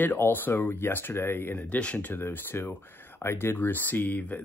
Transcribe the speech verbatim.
And also yesterday, in addition to those two, I did receive